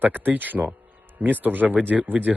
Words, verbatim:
тактично. Місто вже відіграє